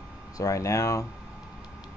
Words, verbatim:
So right now,